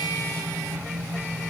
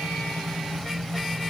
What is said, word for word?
(no speech)